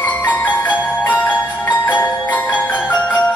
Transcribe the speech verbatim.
(no speech)